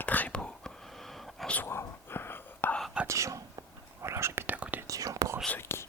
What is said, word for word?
très beau en soi euh, à, à Dijon. Voilà, j'habite à côté de Dijon pour ceux qui